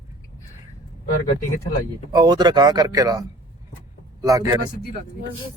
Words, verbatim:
ਪਰ ਗੱਡੀ ਕਿੱਥੇ ਲਾਈਏ? ਆ ਉਧਰ ਗਾਂ ਕਰਕੇ ਲਾ ਲੱਗ ਗਿਆ ਨੇ। ਸਿੱਧੀ ਲਾ ਦੇ।